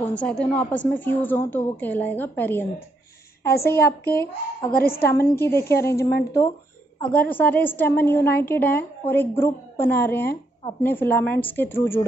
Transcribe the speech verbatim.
कौन सा है, दोनों आपस में फ्यूज़ हों तो वो कहलाएगा पेरियंथ। ऐसे ही आपके अगर स्टेमन की देखें अरेंजमेंट, तो अगर सारे स्टेमन यूनाइटेड हैं और एक ग्रुप बना रहे हैं अपने फिलामेंट्स के थ्रू जुड़